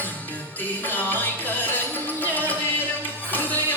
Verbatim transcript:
കരഞ്ഞ നേരം ഹൃദയം